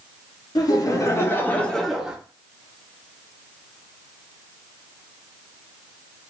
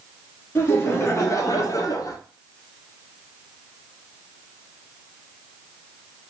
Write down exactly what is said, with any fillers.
(no speech)